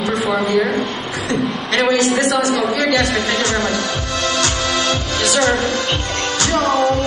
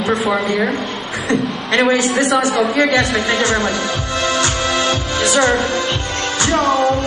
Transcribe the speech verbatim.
perform here. Anyways, this song is called Ear Gasper. Thank you very much. Yes, sir. Yo!